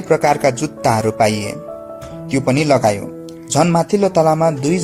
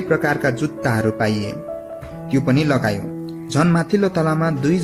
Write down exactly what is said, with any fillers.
प्रकारका जुत्ताहरू पाइए। त्यो पनि लगायो। झन् माथिल्लो तलामा दुई